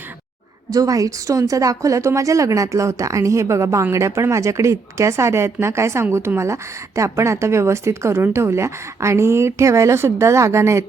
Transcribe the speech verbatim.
जो व्हाईट स्टोनचा दाखवला तो माझ्या लग्नातला होता. आणि हे बघा बांगड्या पण माझ्याकडे इतक्या साऱ्या आहेत ना, काय सांगू तुम्हाला. त्या पण आता व्यवस्थित करून ठेवल्या आणि ठेवायला सुद्धा जागा नाही.